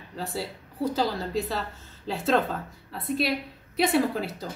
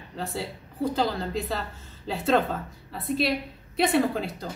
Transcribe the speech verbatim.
lo hace justo cuando empieza la estrofa. Así que, ¿qué hacemos con esto?